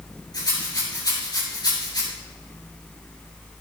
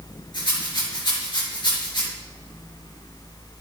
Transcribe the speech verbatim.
(no speech)